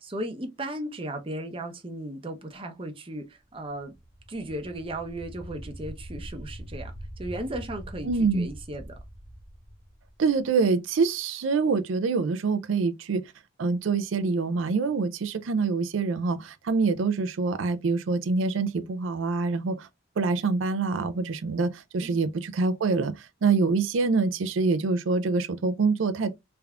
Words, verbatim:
所以一般只要别人邀请你，都不太会去呃拒绝这个邀约，就会直接去，是不是这样？就原则上可以拒绝一嗯。些的。对对对，其实我觉得有的时候可以去，嗯，做一些理由嘛。因为我其实看到有一些人哦，他们也都是说，哎，比如说今天身体不好啊，然后不来上班啦，或者什么的，就是也不去开会了。那有一些呢，其实也就是说这个手头工作太